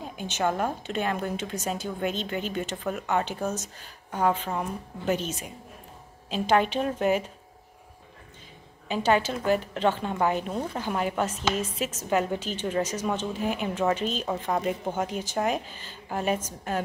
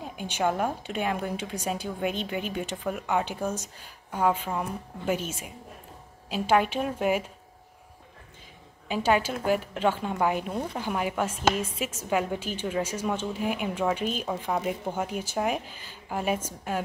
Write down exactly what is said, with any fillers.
Inshallah, today I'm going to present you very very beautiful articles uh, from Barize, entitled with entitled with रखना bye नूर। हमारे पास ये six velvety जो dresses मौजूद हैं, embroidery और fabric बहुत ही अच्छा है। लेट्स